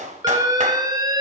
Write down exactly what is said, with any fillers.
(no speech)